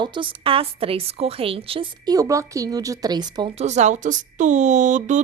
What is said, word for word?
altos, as três correntes e o bloquinho de três pontos altos, tudo